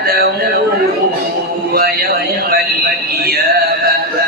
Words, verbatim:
ويوم القيامة